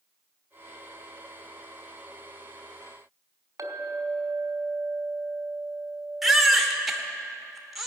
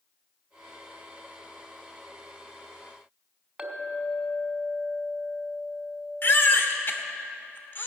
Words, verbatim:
(no speech)